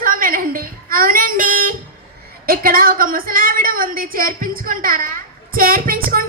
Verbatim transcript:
అవునండి. ఇక్కడ ఒక ముసలావిడ ఉంది, చేర్పించుకుంటారా? చేర్పించుకుంటారా?